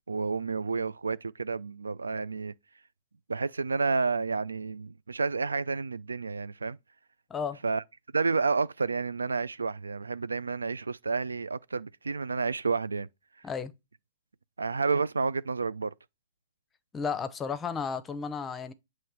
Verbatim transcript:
وامي وابويا واخواتي وكده، ببقى يعني بحس ان انا يعني مش عايز اي حاجه تاني من الدنيا يعني، فاهم؟ اه. فده بيبقى اكتر يعني ان انا اعيش لوحدي. يعني بحب دايما ان انا اعيش وسط اهلي اكتر بكتير من ان انا اعيش لوحدي يعني. ايوه. انا حابب اسمع وجهة نظرك برضه. لا بصراحة انا طول ما انا يعني